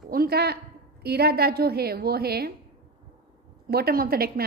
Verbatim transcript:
उनका इरादा जो है वो है बॉटम ऑफ द डेक में